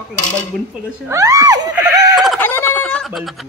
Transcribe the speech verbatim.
Balbon pala siya. Ano, ano, ano? Balbon.